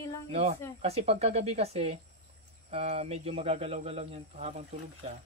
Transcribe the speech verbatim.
No, kasi pagkagabi kasi uh, medyo magagalaw-galaw niyan habang tulog siya.